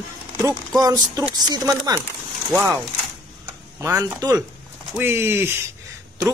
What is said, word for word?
truk konstruksi teman-teman. Wow, mantul. Wih,